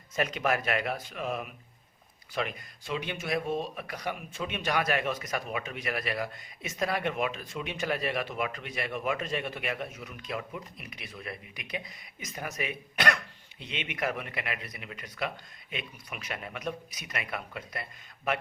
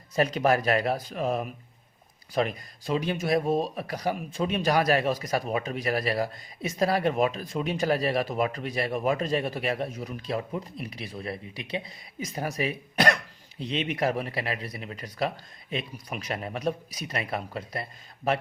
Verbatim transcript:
Cell के बाहर जाएगा, सॉरी सोडियम जो है वो सोडियम जहाँ जाएगा उसके साथ वाटर भी चला जाएगा। इस तरह अगर वाटर सोडियम चला जाएगा तो वाटर भी जाएगा, वाटर जाएगा तो क्या होगा, यूरिन की आउटपुट इंक्रीज़ हो जाएगी। ठीक है, इस तरह से ये भी कार्बोनिक एनहाइड्रेज इनहिबिटर्स का एक फंक्शन है, मतलब इसी तरह ही काम करता है। बाकी